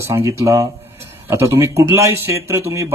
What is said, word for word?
सांगितला. आता तुम्ही कुठलाही क्षेत्र तुम्ही